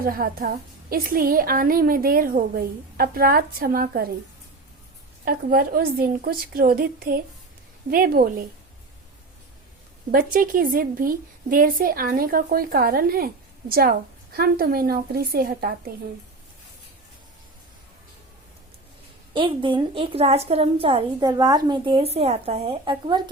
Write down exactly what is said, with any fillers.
रहा था, इसलिए आने में देर हो गई, अपराध क्षमा करें। अकबर उस दिन कुछ क्रोधित थे। वे बोले, बच्चे की जिद भी देर से आने का कोई कारण है? जाओ, हम तुम्हें नौकरी से हटाते हैं। एक दिन एक राज कर्मचारी दरबार में देर से आता है। अकबर